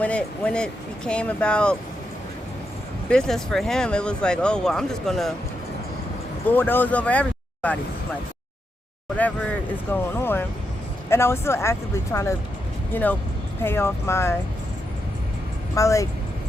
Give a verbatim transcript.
When it when it became about business for him, it was like, oh, well, I'm just gonna bulldoze over everybody, like whatever is going on. And I was still actively trying to, you know, pay off my my like